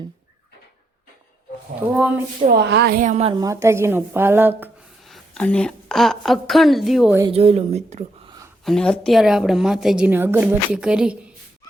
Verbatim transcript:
તો મિત્રો આ હે અમારા માતાજીનો પાલક અને આ અખંડ દીવો હે, જોઈ લો મિત્રો. અને અત્યારે આપણે માતાજીને અગરબત્તી કરી